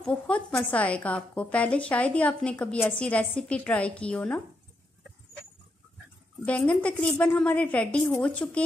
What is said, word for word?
बहुत मज़ा आएगा आपको। पहले शायद ही आपने कभी ऐसी रेसिपी ट्राई की हो ना। बैंगन तकरीबन हमारे रेडी हो चुके